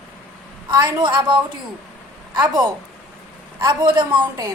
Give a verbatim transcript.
I know about you. Above, above the mountain.